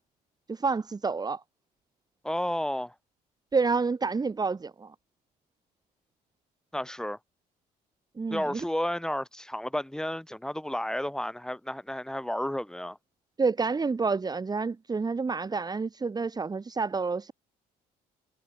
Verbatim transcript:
就放弃走了。哦。对，然后人赶紧报警了。那是。嗯、要是说那儿抢了半天，警察都不来的话，那还那还那还那还玩什么呀？对，赶紧报警，警察警察就马上赶来，车的小偷就下到楼下。